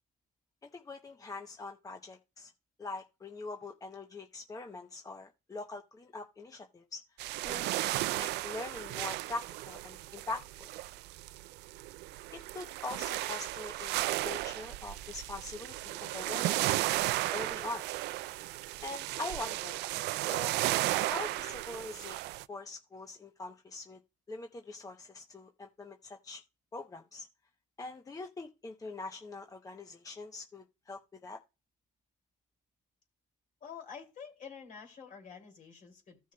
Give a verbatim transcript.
Integrating hands on projects like renewable energy experiments or local cleanup initiatives makes learning more practical and impactful. It could also foster a culture of responsibility and awareness early on. And I wonder, how feasible is it for schools in countries with limited resources to implement such programs? And do you think international organizations could help with that? Well, I think international organizations could